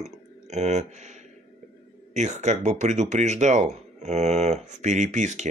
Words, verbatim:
их как бы предупреждал в переписке.